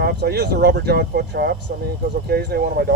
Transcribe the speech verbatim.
I use the rubber jawed foot traps, I mean, because occasionally one of my dogs